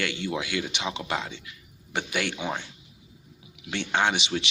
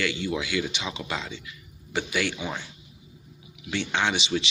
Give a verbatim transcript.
Yeah, you are here to talk about it, but they aren't. Being honest with